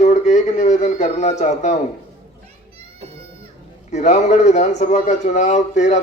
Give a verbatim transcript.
जोड़ के एक निवेदन करना चाहता हूं कि रामगढ़ विधानसभा का चुनाव तेरह